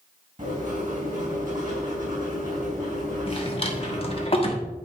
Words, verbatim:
(no speech)